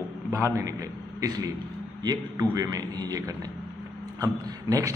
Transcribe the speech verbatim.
बाहर नहीं निकले, इसलिए ये टू वे में ही ये करना है। हम नेक्स्ट